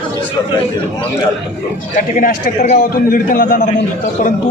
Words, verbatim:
त्या ठिकाणी अष्ट्याहत्तर गावातून लीड त्यांना जाणार म्हणत होतं, परंतु